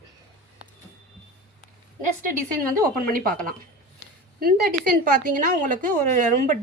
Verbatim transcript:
Next design வந்து open பண்ணி பார்க்கலாம். இந்த டிசைன் பார்த்தீங்கன்னா உங்களுக்கு ஒரு ரொம்ப